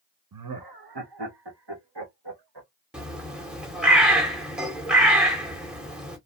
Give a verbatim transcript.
(no speech)